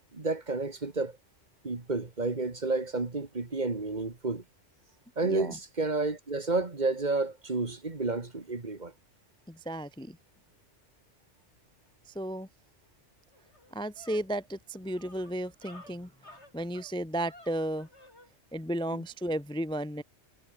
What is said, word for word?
that connects with the people. Like it's like something pretty and meaningful, and Yeah, it's can it does not judge or choose. It belongs to everyone. exactly. So I'd say that it's a beautiful way of thinking when you say that uh, it belongs to everyone.